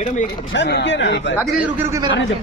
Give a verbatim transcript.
madam रुकिए ना, रुकिए रुकिए मेरा